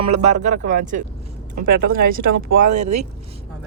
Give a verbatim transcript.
നമ്മൾ ബർഗറൊക്കെ വാങ്ങിച്ച് പെട്ടെന്ന് കഴിച്ചിട്ട് അങ്ങ് പോവാതെ കരുതി